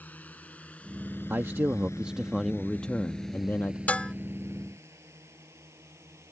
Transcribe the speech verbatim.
I still hope that Stefani will return, and then I...